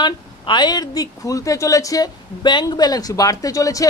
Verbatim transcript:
আয়ের দিক খুলতে চলেছে, ব্যাংক ব্যালেন্স বাড়তে চলেছে,